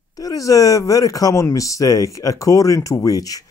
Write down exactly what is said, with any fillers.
There is a very common mistake according to which